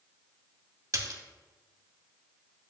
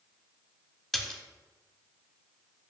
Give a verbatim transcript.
(no speech)